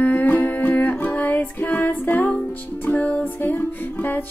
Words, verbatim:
Her eyes cast down, she tells him that